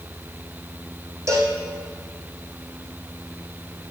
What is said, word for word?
(no speech)